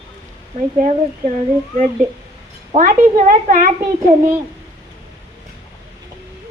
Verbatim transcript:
My favorite color is red. What is your class teacher name?